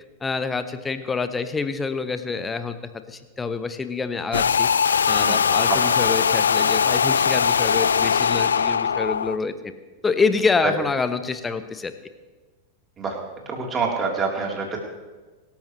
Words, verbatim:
আ দেখা যাচ্ছে ট্রেড করা যায় সেই বিষয়গুলোকে আসলে এখন দেখা যাচ্ছে শিখতে হবে বা সেদিকে আমি আগাচ্ছি। আ আরেকটা বিষয় রয়েছে আসলে যে পাইথন শিখার বিষয় রয়েছে, মেশিন লার্নিং এর বিষয়গুলো রয়েছে। তো এদিকে রাইট। এখন আগানোর চেষ্টা করতেছি আরকি। বাহ! এটা খুব চমৎকার যে আপনি আসলে একটা